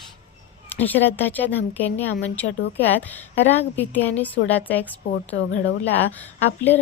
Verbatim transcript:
श्रद्धाच्या धमक्यांनी अमनच्या डोक्यात राग भीती आणि सुडाचा एक स्फोट घडवला. आपले